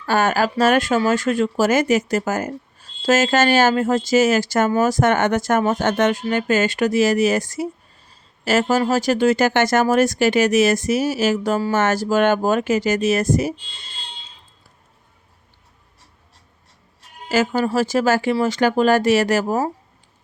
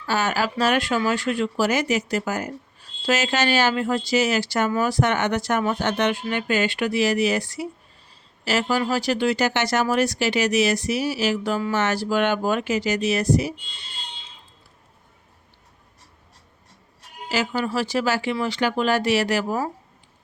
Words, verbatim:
আর আপনারা সময় সুযোগ করে দেখতে পারেন। তো এখানে আমি হচ্ছে এক চামচ আর আধা চামচ আদা রসুনের পেস্টও দিয়ে দিয়েছি। এখন হচ্ছে দুইটা কাঁচামরিচ কেটে দিয়েছি, একদম মাঝ বরাবর কেটে দিয়েছি। এখন হচ্ছে বাকি মশলাগুলা দিয়ে দেব।